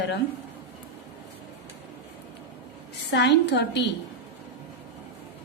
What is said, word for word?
theorem, sin thirty